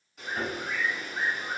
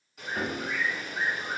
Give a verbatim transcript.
(no speech)